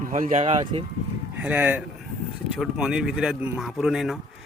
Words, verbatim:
भल जगह अच्छे हेले से छोट मंदिर भितर महापुर नहीं न